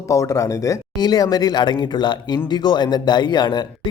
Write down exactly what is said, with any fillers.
പൗഡറാണിത്. നീലയമരിയിൽ അടങ്ങിയിട്ടുള്ള ഇൻഡിഗോ എന്ന ഡൈ ആണ്